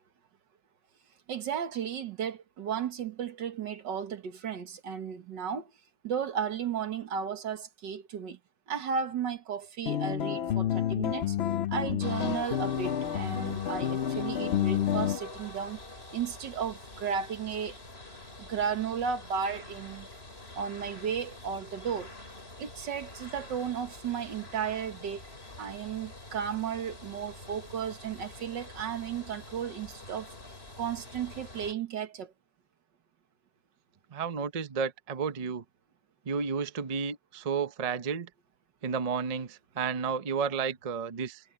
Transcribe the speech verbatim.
Exactly, that one simple trick made all the difference. And now, those early morning hours are scared to me. I have my coffee, I read for thirty minutes, I journal a bit, and I actually eat breakfast sitting down instead of grabbing a granola bar in on my way or the door. It sets the tone of my entire day. I am calmer, more focused, and I feel like I am in control instead of constantly playing catch up. I have noticed that about you. You used to be so fragile in the mornings, and now you are like uh, this.